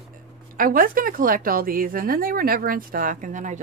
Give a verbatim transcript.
I was going to collect all these, and then they were never in stock, and then I just